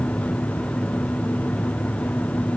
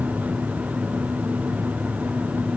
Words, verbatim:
(no speech)